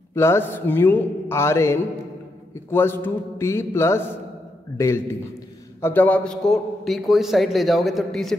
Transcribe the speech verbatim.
plus mu Rn equals to T plus del T. अब जब आप इसको t को इस साइड ले जाओगे तो t से